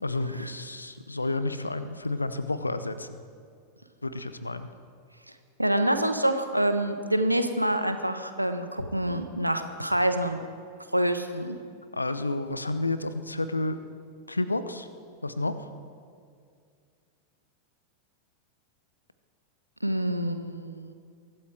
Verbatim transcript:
Also, es soll ja nicht für ein für 'ne ganze Woche ersetzen, würde ich jetzt meinen. Ja, dann lass uns doch, ähm, demnächst mal einfach, ähm, gucken nach Preisen, Größen. Also, was haben wir jetzt aufm Zettel? Kühlbox, was noch? Hm.